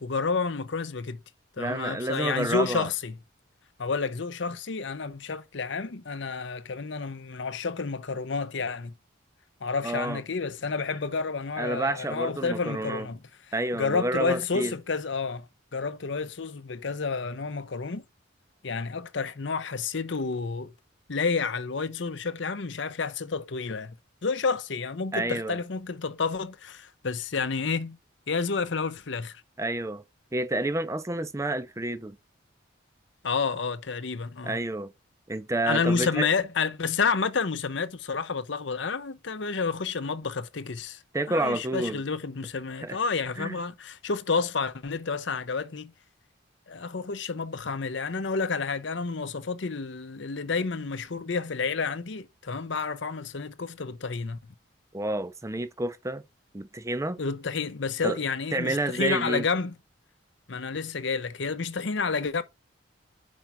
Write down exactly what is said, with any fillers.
وجربها من مكرونه سباجيتي. طب لا انا أنا بص... لازم يعني ذوق اجربها. شخصي. اقول لك ذوق شخصي، انا بشكل عام انا كمان انا من عشاق المكرونات يعني. معرفش عنك اه، ايه، بس انا بحب اجرب انواع انا بعشق انواع برضو مختلفه من المكرونات. المكرونات. ايوه جربت بجربها الوايت صوص كتير. بكذا اه جربت الوايت صوص بكذا نوع مكرونه. يعني اكتر نوع حسيته لايق على الوايت صوص بشكل عام، مش عارف ليه حسيتها طويله يعني. ذوق شخصي يعني، ممكن ايوه تختلف ممكن تتفق. بس يعني ايه، هي ذوقي في الاول في الاخر. ايوه، هي تقريبا اصلا اسمها الفريدو. اه اه تقريبا اه. ايوه. انت انا طب بتحب المسميات، بس انا عامه المسميات بصراحه بتلخبط. انا انت يا باشا بخش المطبخ افتكس، تاكل انا على مش بشغل طول؟ دماغي بالمسميات اه يعني فاهم. شفت وصفه على النت مثلا عجبتني، اخو اخش المطبخ اعملها. يعني انا اقول لك على حاجه، انا من وصفاتي ال- اللي دايما مشهور بيها في العيله عندي تمام، بعرف اعمل صينيه كفته بالطحينه. واو، صينية كفتة بالطحينة؟ بالطحين بس هي- طب يعني ايه، مش تعملها طحينه ازاي على دي؟ جنب. ما انا لسه جاي لك، هي مش طحينه على جنب.